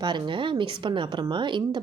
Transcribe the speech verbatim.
பாருங்கள். மிக்ஸ் பண்ண அப்புறமா இந்த